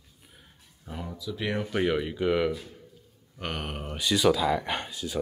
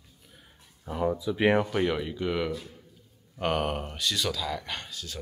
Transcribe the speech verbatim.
然后这边会有一个呃洗手台，洗手